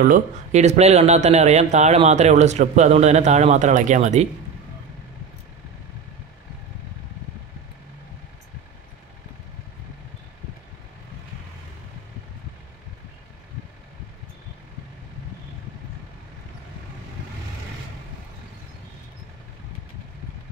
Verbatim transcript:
ഉള്ളൂ. ഈ ഡിസ്പ്ലേയിൽ കണ്ടാൽ തന്നെ അറിയാം താഴെ മാത്രമേ ഉള്ളൂ സ്ട്രിപ്പ്, അതുകൊണ്ട് തന്നെ താഴെ മാത്രം ഇളക്കിയാൽ മതി.